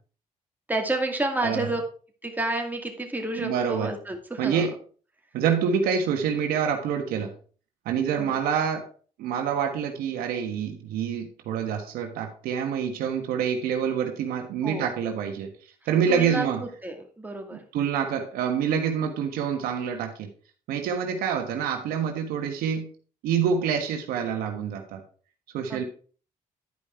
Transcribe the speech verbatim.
त्याच्यापेक्षा माझ्याजवळ अ किती काय, मी किती फिरू शकतो बरोबर. असंच. म्हणजे हं. जर तुम्ही काही सोशल मीडियावर अपलोड केलं आणि जर हं. मला मला वाटलं, की अरे ही ही थोडं जास्त टाकते आहे, मग हिच्याहून थोडं एक लेव्हलवरती मा मी हो. टाकलं पाहिजे. तर मी लगेच तुलनाच मग होते. बरोबर. तुलना कर अ, मी लगेच मग तुमच्याहून चांगलं टाकेल. मग ह्याच्यामध्ये काय होतं ना, आपल्यामध्ये थोडेसे इगो क्लॅशेस व्हायला लागून जातात. सोशल